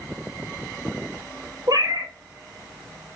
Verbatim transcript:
(no speech)